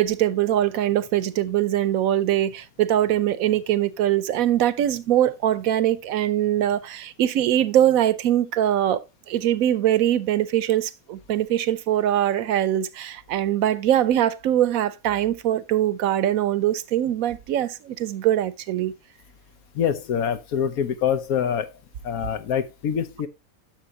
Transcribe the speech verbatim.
vegetables, all kind of vegetables and all, they without em- any chemicals, and that is more organic. And uh, if we eat those, I think uh, it will be very beneficial beneficial for our health. And but yeah, we have to have time for to garden all those things, but yes, it is good actually. Yes, uh, absolutely. Because uh, uh, like previously